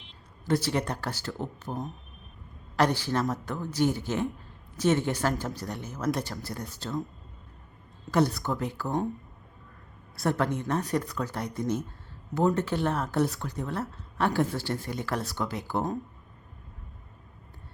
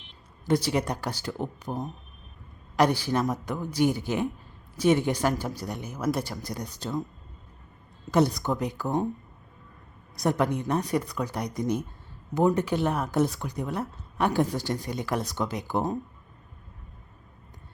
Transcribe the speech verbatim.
ರುಚಿಗೆ ತಕ್ಕಷ್ಟು ಉಪ್ಪು, ಅರಿಶಿನ ಮತ್ತು ಜೀರಿಗೆ ಜೀರಿಗೆ ಸಣ್ಣ ಚಮಚದಲ್ಲಿ ಒಂದು ಚಮಚದಷ್ಟು ಕಲಿಸ್ಕೋಬೇಕು. ಸ್ವಲ್ಪ ನೀರನ್ನ ಸೇರಿಸ್ಕೊಳ್ತಾ ಇದ್ದೀನಿ. ಬೋಂಡಕ್ಕೆಲ್ಲ ಕಲಿಸ್ಕೊಳ್ತೀವಲ್ಲ ಆ ಕನ್ಸಿಸ್ಟೆನ್ಸಿಯಲ್ಲಿ ಕಲಿಸ್ಕೋಬೇಕು.